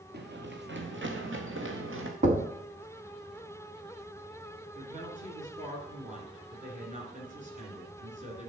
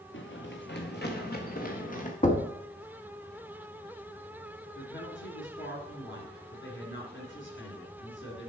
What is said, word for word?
The penalty was far from light, but they had not been suspended, and so they